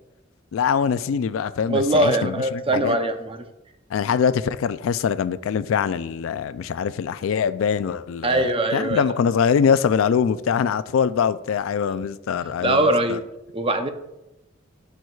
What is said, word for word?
لا هو نسيني بقى فاهم، بس والله عشت معاه انا شويه ثانيه حاجات. عليا ما اعرف. انا لحد دلوقتي فاكر الحصه اللي كان بيتكلم فيها عن ال- مش عارف الاحياء باين ولا ايوه بتاع، لما ايوه. كنا صغيرين يا اسطى بالعلوم وبتاع، احنا اطفال بقى وبتاع، ايوه يا مستر لا ايوه هو يا مستر. رهيب. وبعدين